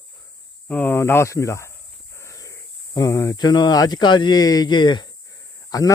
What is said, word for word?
어, 나왔습니다. 어, 저는 아직까지 이게